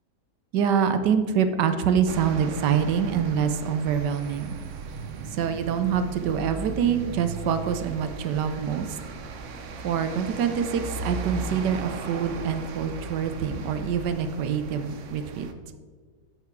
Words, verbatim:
Yeah, a team trip actually sounds exciting and less overwhelming. So you don't have to do everything, just focus on what you love most. For twenty twenty-six, I consider a food and culture theme or even a creative retreat.